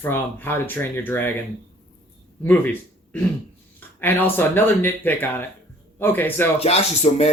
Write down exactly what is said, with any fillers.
from How to Train Your Dragon movies. And also another nitpick on it. Okay, so Josh is so mad.